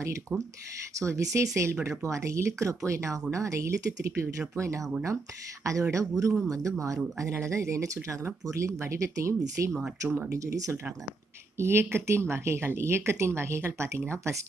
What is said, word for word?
மாதிரி இருக்கும். ஸோ விசை செயல்படுறப்போ அதை இழுக்கிறப்போ என்ன ஆகும்னா, அதை இழுத்து திருப்பி விடுறப்போ என்ன ஆகும்னா அதோட உருவம் வந்து மாறும். அதனால தான் இதை என்ன சொல்கிறாங்கன்னா பொருளின் வடிவத்தையும் விசை மாற்றும் அப்படின்னு சொல்லி சொல்கிறாங்க. இயக்கத்தின் வகைகள் இயக்கத்தின் வகைகள் பார்த்தீங்கன்னா ஃபர்ஸ்ட்